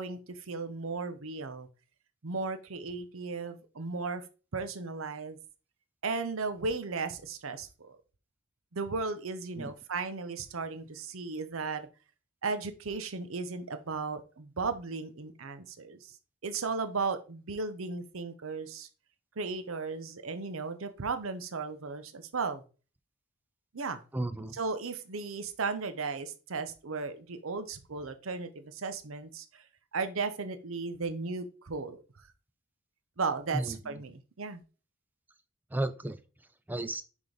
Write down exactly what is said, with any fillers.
going to feel more real, more creative, more personalized, and uh, way less stressful. The world is, you know, finally starting to see that education isn't about bubbling in answers. It's all about building thinkers, creators, and, you know, the problem solvers as well. Yeah. Mm-hmm. So if the standardized tests were the old school, alternative assessments are definitely the new cool. Well, that's for Mm-hmm. me. Yeah. Okay. I see.